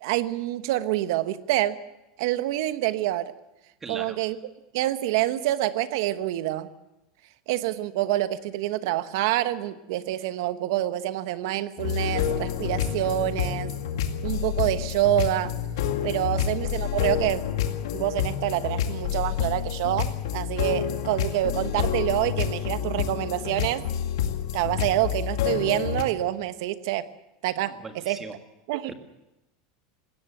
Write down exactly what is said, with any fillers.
hay mucho ruido, ¿viste? El ruido interior. Como Claro. que queda en silencio, se acuesta y hay ruido. Eso es un poco lo que estoy queriendo trabajar. Estoy haciendo un poco de lo que decíamos de mindfulness, respiraciones, un poco de yoga. Pero siempre se me ocurrió que vos en esto la tenés mucho más clara que yo. Así que con que contártelo y que me dijeras tus recomendaciones. Capaz hay algo que no estoy viendo y que vos me decís, che, está acá, es esto. Buenísimo.